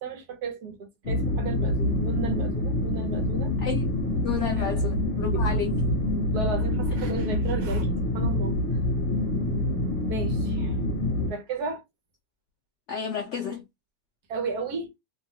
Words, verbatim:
ده مش فاكره اسمه، بس كان اسمه حاجه المأذون، نونا المأذونه، نونا المأذونه. ايوه نونا المأذون، برافو عليك. والله العظيم حاسه فجأة الذاكره رجعت، سبحان الله. ماشي مركزه؟ ايوه مركزه قوي قوي.